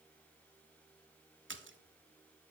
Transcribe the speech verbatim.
(no speech)